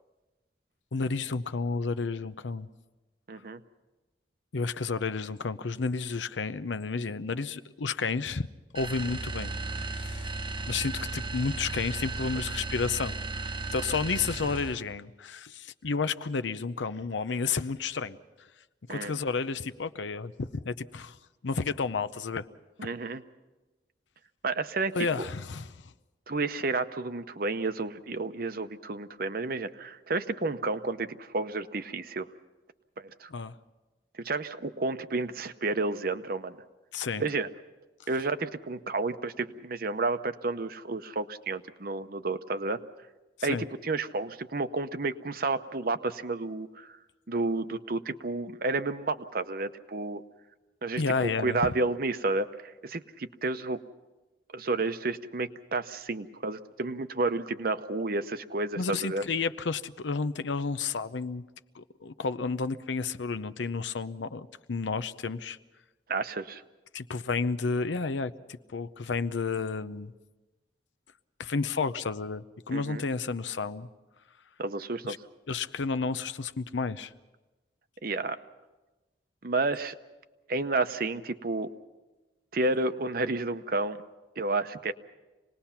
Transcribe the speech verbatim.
O nariz de um cão ou as orelhas de um cão? Uhum. Eu acho que as orelhas de um cão, que os narizes dos cães. Mano, imagina, narizes, os cães ouvem muito bem. Mas sinto que tipo, muitos cães têm problemas de respiração. Então só nisso as orelhas ganham. E eu acho que o nariz de um cão, num homem, ia ser muito estranho. Enquanto que as orelhas, tipo, ok, é tipo, não fica tão mal, estás a ver? Uhum. Mas a cena é que Oh, yeah. tipo, tu ias cheirar tudo muito bem e ias ouvir, ias ouvir tudo muito bem, mas imagina, já viste tipo um cão quando tem tipo fogos de artifício tipo, perto? Ah, Tipo, já viste o quão tipo, em desespero eles entram, mano? sim. Imagina, eu já tive tipo um cão e depois tipo, imagina, eu morava perto de onde os, os fogos tinham, tipo no, no Douro, estás a ver? Aí Sim. tipo, tinha os fogos, tipo, o meu cão tipo, meio que começava a pular para cima do, do, do tudo, tipo, era mesmo mau, estás a ver? Tipo, nós tens Yeah, tipo, yeah. cuidar dele nisso, estás a ver? Eu sei que tipo, teres o, as orelhas, tu és tipo, meio que está assim, por causa que tem muito barulho tipo, na rua e essas coisas, Mas eu estás a sinto que ver? aí é porque eles, tipo, eles, não, têm- eles não sabem tipo, qual, de onde é que vem esse barulho, não têm noção tipo, como nós temos, Achas? que tipo vem de. Yeah, yeah, que, tipo, que vem de. que vem de fogos, estás a ver? E como eles não Uhum. têm essa noção, Eles eles, assustam-se. eles querendo ou não, assustam-se muito mais. Yeah. Mas ainda assim, tipo, ter o nariz de um cão, eu acho que é